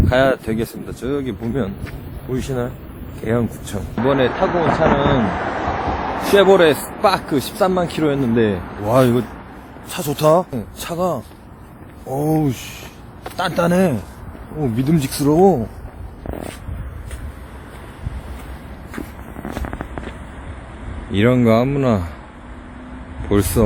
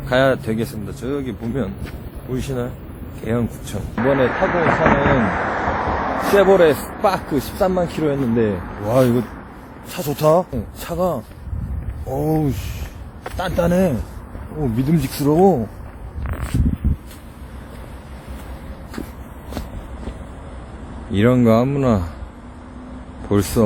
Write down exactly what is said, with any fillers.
가야 되겠습니다. 저기 보면 보이시나요? 계양구청. 이번에 타고 온 차는 쉐보레 스파크 십삼만 킬로였는데 와 이거 차 좋다. 차가 어우 씨 단단해. 오, 믿음직스러워. 이런 거 아무나 볼 수